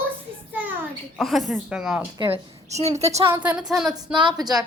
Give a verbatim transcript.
O sisten aldık. O sisten aldık, evet. Şimdi bir de çantanı tanıt. Ne yapacak?